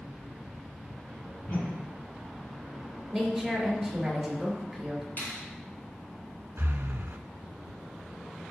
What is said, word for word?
Nature and humanity both appeared.